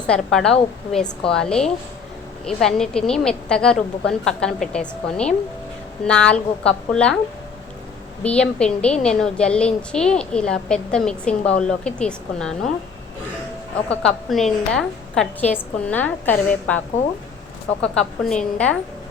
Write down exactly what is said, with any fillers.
సరిపడా ఉప్పు వేసుకోవాలి. ఇవన్నిటిని మెత్తగా రుబ్బుకొని పక్కన పెట్టేసుకొని నాలుగు కప్పుల బియ్యం పిండి నేను జల్లించి ఇలా పెద్ద మిక్సింగ్ బౌల్లోకి తీసుకున్నాను. ఒక కప్పు నిండా కట్ చేసుకున్న కరివేపాకు, ఒక కప్పు నిండా